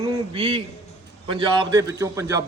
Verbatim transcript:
ਨੂੰ ਵੀ ਪੰਜਾਬ ਦੇ ਵਿੱਚੋਂ ਪੰਜਾਬ